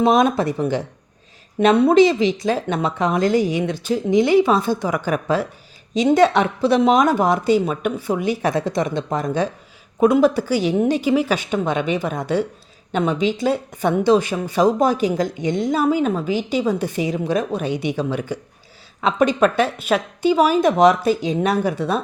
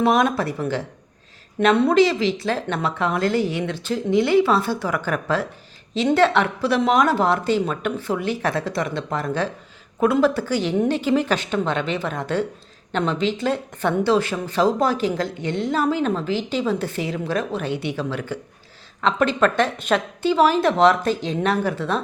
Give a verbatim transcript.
மான பதிவுங்க. நம்முடைய வீட்டில் நம்ம காலையில் ஏந்திரிச்சு நிலை வாசல் திறக்கிறப்ப இந்த அற்புதமான வார்த்தையை மட்டும் சொல்லி கதவு திறந்து பாருங்கள். குடும்பத்துக்கு என்றைக்குமே கஷ்டம் வரவே வராது. நம்ம வீட்டில் சந்தோஷம் சௌபாகியங்கள் எல்லாமே நம்ம வீட்டை வந்து சேருங்கிற ஒரு ஐதீகம் இருக்குது. அப்படிப்பட்ட சக்தி வாய்ந்த வார்த்தை என்னங்கிறது தான்